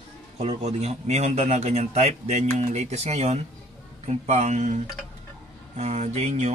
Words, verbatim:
color coding. May Honda na ganyan type. Then yung latest ngayon, yung pang uh, Genio